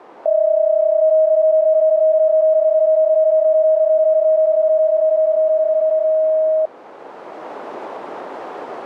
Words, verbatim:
(no speech)